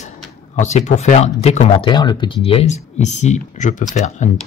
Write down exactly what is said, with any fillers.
Alors c'est pour faire des commentaires, le petit dièse. Ici, je peux faire une